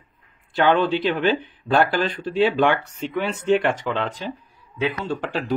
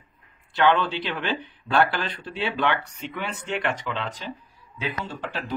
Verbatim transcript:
চারোদিকে এভাবে ব্ল্যাক কালারের সুতো দিয়ে ব্ল্যাক সিকোয়েন্স দিয়ে কাজ করা আছে। দেখুন দুপাট্টার